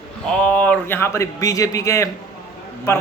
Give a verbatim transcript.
और यहाँ पर बीजेपी के